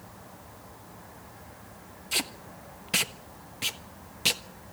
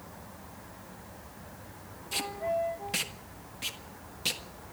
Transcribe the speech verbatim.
(no speech)